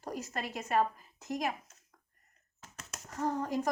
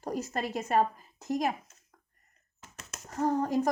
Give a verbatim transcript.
तो इस तरीके से आप, ठीक है, हाँ,